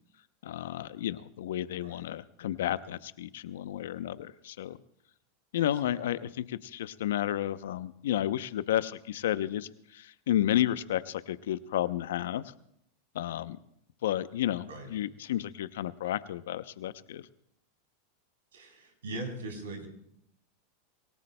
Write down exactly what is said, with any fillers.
uh, you know, the way they want to combat that speech in one way or another. So, you know, I, I think it's just a matter of, um, you know, I wish you the best. Like you said, it is in many respects like a good problem to have. Um, but, you know, Right. you it seems like you're kind of proactive about it, so that's good. Yeah, just like